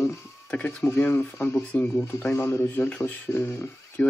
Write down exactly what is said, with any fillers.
Tak jak mówiłem w unboxingu, tutaj mamy rozdzielczość Q